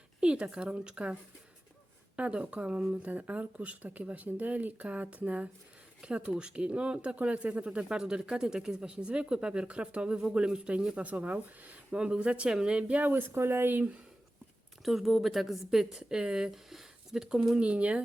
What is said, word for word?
I taka rączka, a dookoła mamy ten arkusz, takie właśnie delikatne kwiatuszki. No ta kolekcja jest naprawdę bardzo delikatna, tak jest właśnie zwykły papier kraftowy, w ogóle mi tutaj nie pasował, bo on był za ciemny. Biały z kolei to już byłoby tak zbyt, yy, zbyt komunijnie.